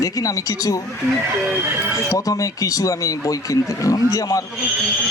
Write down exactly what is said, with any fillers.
लेकिन আমি কিছু প্রথমে কিছু আমি বই কিনতে গেলাম যে আমার